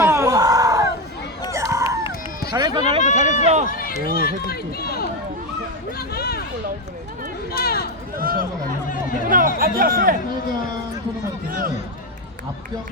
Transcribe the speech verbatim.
잘했어 잘했어 잘했어. 오 헤드킥. 다시 한번 알려드립니다. 팔 강 토너먼트는 앞경